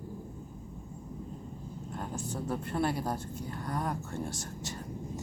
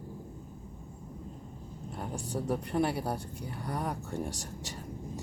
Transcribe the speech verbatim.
알았어, 너 편하게 놔줄게. 아, 그 녀석 참.